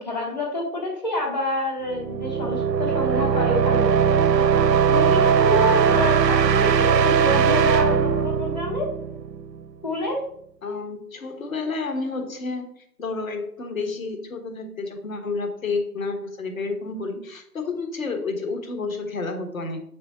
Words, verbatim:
খেলাধুলা তো করেছি আবার যে সংস্কৃত সংঘ হয় ওখানেও গেছি। বিভিন্ন আ সাংস্কৃতিক প্রোগ্রামে বা অন্য কোনো প্রোগ্রামে স্কুলে আম ছোটবেলায় আমি হচ্ছে ধরো একদম বেশি ছোট থাকতে যখন আমরা প্লে, নার্সারি বা এরকম পড়ি, তখন হচ্ছে ওই যে উঠো বসো খেলা হতো অনেক।